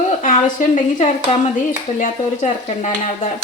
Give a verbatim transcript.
ആവശ്യമുണ്ടെങ്കിൽ ചേർക്കാൻ മതി, ഇഷ്ടമില്ലാത്തവർ ചേർക്കണ്ട.